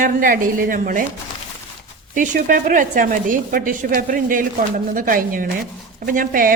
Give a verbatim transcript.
ിന്റെ അടിയിൽ നമ്മൾ tissue paper വെച്ചാൽ മതി. ഇപ്പോൾ ടിഷ്യൂ പേപ്പർ എൻ്റെ കയ്യിൽ കൊണ്ടുവന്നത് കഴിഞ്ഞാണ്. അപ്പം ഞാൻ